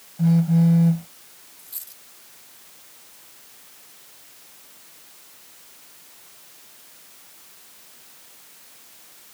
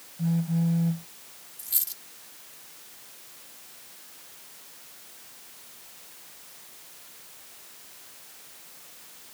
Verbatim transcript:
(no speech)